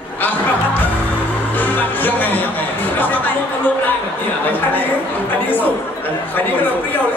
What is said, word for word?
ยังไงยังไงเราจะไปลุกได้แบบนี้เหรออันนี้อันนี้สุดอันนี้กำลังเปรี้ยว